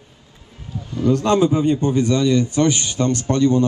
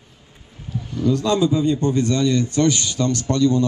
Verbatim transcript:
Z Znamy pewnie powiedzenie, coś tam spaliło na